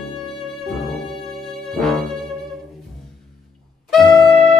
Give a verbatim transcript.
(no speech)